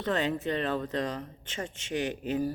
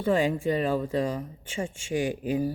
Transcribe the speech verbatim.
The angel of the church in